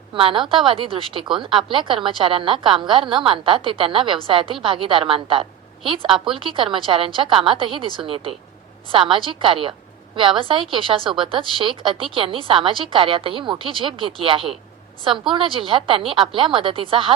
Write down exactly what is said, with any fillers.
मानवतावादी दृष्टिकोन आपल्या कर्मचाऱ्यांना कामगार न मानता ते त्यांना व्यवसायातील भागीदार मानतात. हीच आपुलकी कर्मचाऱ्यांच्या कामातही दिसून येते. सामाजिक कार्य. व्यावसायिक यशासोबतच शेख अतिक यांनी सामाजिक कार्यातही मोठी झेप घेतली आहे. संपूर्ण जिल्ह्यात त्यांनी आपल्या मदतीचा हात